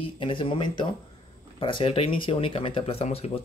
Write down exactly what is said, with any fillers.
Y en ese momento, para hacer el reinicio, únicamente aplastamos el botón